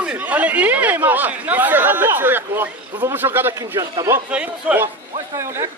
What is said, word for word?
Olha aí, macho. Não, não, não. Eu vamos jogar daqui em diante, tá bom? Isso aí, professor. Ó.